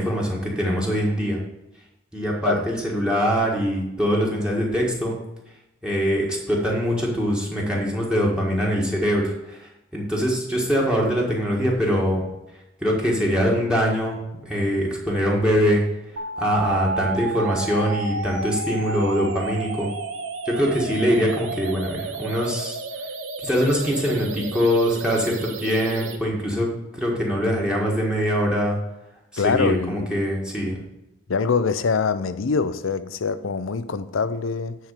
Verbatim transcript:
información que tenemos hoy en día. Y aparte el celular y todos los mensajes de texto eh, explotan mucho tus mecanismos de dopamina en el cerebro. Entonces yo estoy a favor de la tecnología, pero creo que sería un daño eh, exponer a un bebé a, a tanta información y tanto estímulo dopamínico. Yo creo que sí le diría como que, bueno, unos, quizás unos quince minuticos cada cierto tiempo, incluso creo que no lo dejaría más de media hora Claro, seguir, como y, que sí. y algo que sea medido, o sea, que sea como muy contable